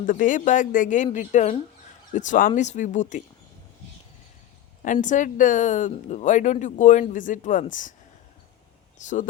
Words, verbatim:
On the way back, they again returned with Swami's Vibhuti and said, uh, why don't you go and visit once? So